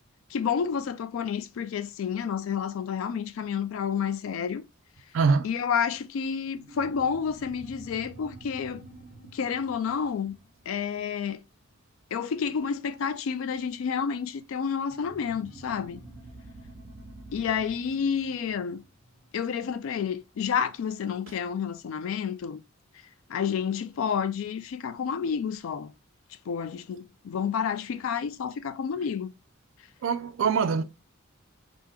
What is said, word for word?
Que bom que você tocou nisso, porque sim, a nossa relação tá realmente caminhando para algo mais sério. Aham. E eu acho que foi bom você me dizer, porque, querendo ou não, é, eu fiquei com uma expectativa da gente realmente ter um relacionamento, sabe? E aí eu virei e falei pra ele, já que você não quer um relacionamento, a gente pode ficar como amigo só. Tipo, a gente não- vamos parar de ficar e só ficar como amigo. Ô, ô, Amanda,